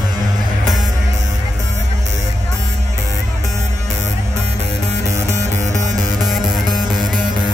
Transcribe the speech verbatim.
(no speech)